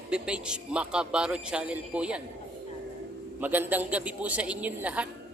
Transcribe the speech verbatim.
F B page, Macabaro Channel po yan. Magandang gabi po sa inyong lahat.